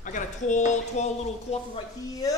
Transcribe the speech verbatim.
I got a tall, tall little coffin right here.